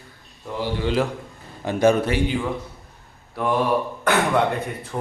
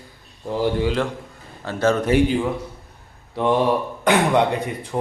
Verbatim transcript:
તો જોઈ લો અંધારું થઈ ગયું. તો વાગે છે છ